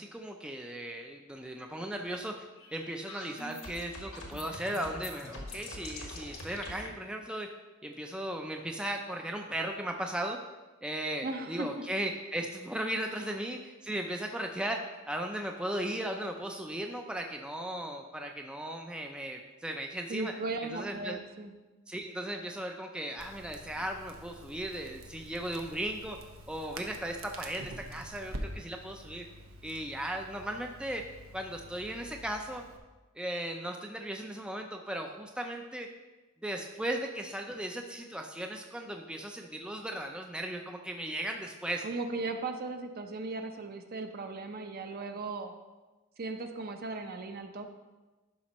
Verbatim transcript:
así como que de, donde me pongo nervioso, empiezo a analizar qué es lo que puedo hacer, a dónde me... Ok, si, si estoy en la calle, por ejemplo, y empiezo, me empieza a correr un perro que me ha pasado, eh, digo, ok, este perro viene atrás de mí, si me empieza a corretear, ¿a dónde me puedo ir? ¿A dónde me puedo subir? ¿No? Para que no, para que no me, me, se me eche encima. Sí, entonces, sí. Sí, entonces empiezo a ver como que, ah, mira, de este árbol me puedo subir, de, si llego de un brinco, o mira, hasta esta pared de esta casa, yo creo que sí la puedo subir. Y ya, normalmente, cuando estoy en ese caso, eh, no estoy nervioso en ese momento, pero justamente después de que salgo de esa situación es cuando empiezo a sentir los verdaderos nervios, como que me llegan después. Como que ya pasó la situación y ya resolviste el problema y ya luego sientes como esa adrenalina al top.